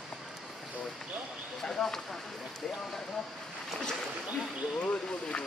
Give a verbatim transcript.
Rồi. Chạy không? Để không, chạy không?